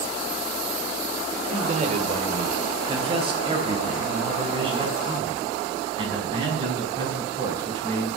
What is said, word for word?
Be guided by me. Confess everything in moderation of time, and abandon the present course which may